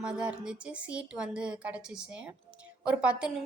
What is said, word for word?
தான் இருந்துச்சு. சீட் வந்து கிடச்சிச்சு. ஒரு பத்து நிமிஷம்